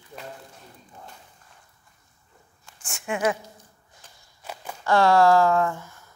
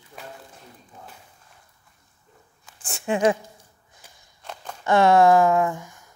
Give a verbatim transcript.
uh